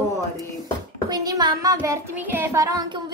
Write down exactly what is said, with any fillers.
Fuori. Quindi mamma, avvertimi che farò anche un